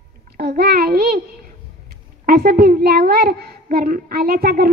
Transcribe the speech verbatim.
अगं आई, असं भिजल्यावर गरम आल्याचा गरम